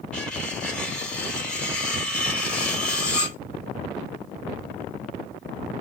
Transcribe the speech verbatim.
(no speech)